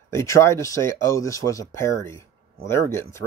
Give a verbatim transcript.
They tried to say, oh, this was a parody. Well, they were getting through.